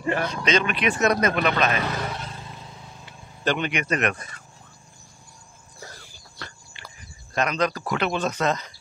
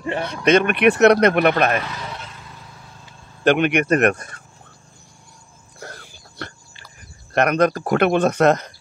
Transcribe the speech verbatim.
त्याच्यावर कोणी केस करत नाही, लफडा आहे त्यावर कोणी केस नाही करत. कारण जर तू खोटं बोलत असता